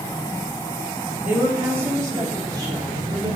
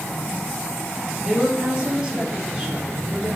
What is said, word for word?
They were council discussion.